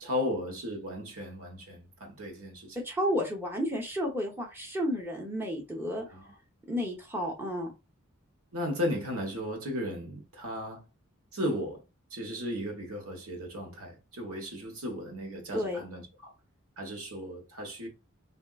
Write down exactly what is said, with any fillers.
超我是完全完全反对这件事情。超我是完全社会化、圣人美德那一套，嗯。那在你看来说，这个人他自我其实是一个比较和谐的状态，就维持住自我的那个价值判对，断就好，还是说他需